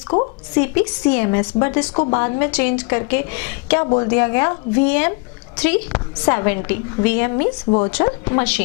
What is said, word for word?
इसको C P C M S, but इसको बाद में चेंज करके क्या बोल दिया गया V M three seventy. V M means virtual machine.